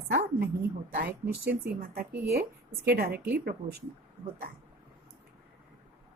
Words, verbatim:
ऐसा नहीं होता है, एक निश्चित सीमा तक ही ये इसके डायरेक्टली प्रोपोर्शनल होता है।